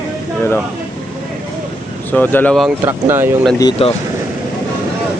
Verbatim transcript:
Ayan o. So dalawang truck na yung nandito.